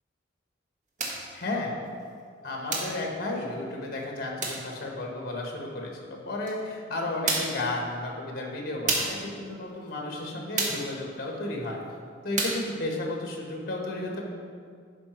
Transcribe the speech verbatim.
হ্যাঁ, আমাদের এক ভাই YouTube এ দেখা যায় আঞ্চলিক ভাষার গল্প বলা শুরু করেছিল। পরে আরো অনেকে গান বা কবিতার ভিডিও বানায়। এতে কিন্তু নতুন মানুষের সঙ্গে যোগাযোগটাও তৈরি হয়। তো এক্ষেত্রে কি পেশাগত সুযোগটাও তৈরি হতে